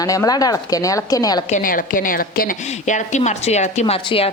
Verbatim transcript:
നമ്മളവിടെ ഇളക്കന്നെ ഇളക്കന്നെ ഇളക്കന്നെ ഇളക്കന്നെ ഇളക്കന്നെ ഇളക്കി മറിച്ച് ഇളക്കി മറിച്ച്